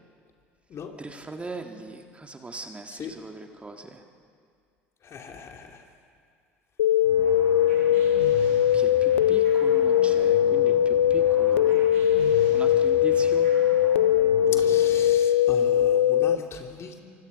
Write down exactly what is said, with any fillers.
No. Tre fratelli, cosa possono essere? Sì. Solo tre cose. Che il più piccolo non c'è, quindi il più piccolo. Un altro indizio? Uh, un altro indizio.